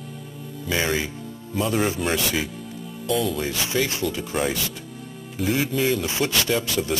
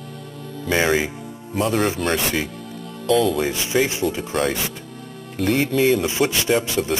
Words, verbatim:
Mary, Mother of Mercy, always faithful to Christ, lead me in the footsteps of the